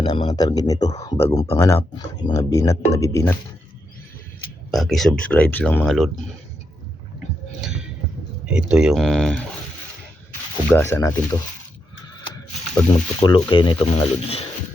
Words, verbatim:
na mga target nito, bagong panganak, yung mga binat, nabibinat. Paki-subscribe lang mga lord. Ito yung hugasan natin to pag magpakulo kayo nito mga lods.